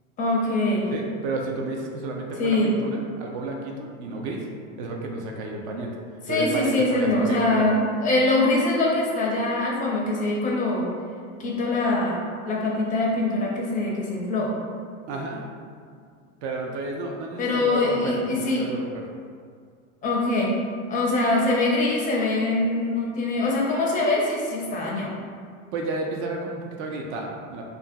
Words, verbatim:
Ok. ¿sí? Pero si tú me dices que solamente fue la Sí. pintura, algo blanquito y no gris, es porque no se ha caído el pañete. Entonces Sí, el sí, sí, pañete es por eso el, o no se sea, dañó. eh, lo gris es lo que está ya al fondo, que se ve cuando quito la, la capita de pintura que se, que se infló. Ajá. Pero entonces no, no es Pero, necesario y, romperlo, y no es necesario sí, romperlo. ok. O sea, se ve gris, se ve, no tiene, o sea, ¿cómo se ve si, si está dañado? Pues ya empieza a ver como un poquito agrietada.